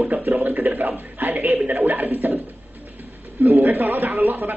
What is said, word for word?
كابتن رمضان كده في عمر، هل عيب ان انا اقول اعرف السبب؟ انت راضي عن اللقطه بقى؟